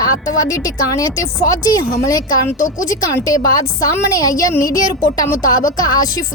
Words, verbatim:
ਅੱਤਵਾਦੀ ਟਿਕਾਣੇ ਤੇ ਫੌਜੀ ਹਮਲੇ ਕਰਨ ਤੋਂ ਕੁਝ ਘੰਟੇ ਬਾਅਦ ਸਾਹਮਣੇ ਆਈਆਂ ਮੀਡੀਆ ਰਿਪੋਰਟਾਂ ਮੁਤਾਬਕ ਆਸਿਫ